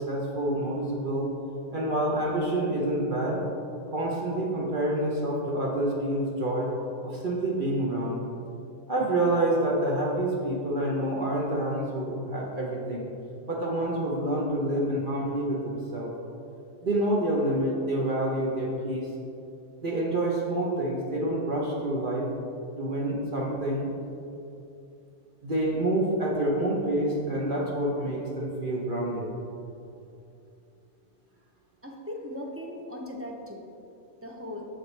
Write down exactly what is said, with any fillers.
successful, noticeable, and while ambition isn't bad, constantly comparing yourself to others steals joy of simply being around. I've realized that the happiest people I know aren't the ones who have everything, but the ones who have learned to live in harmony with themselves. They know their limit, their value, their peace. They enjoy small things. They don't rush through life to win something. They move at their own pace, and that's what makes them feel grounded. I've been looking onto that too. The whole